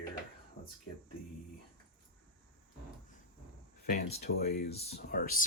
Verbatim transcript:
Here, let's get the Fans Toys R six.